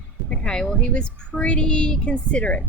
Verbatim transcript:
Okay, well, he was pretty considerate.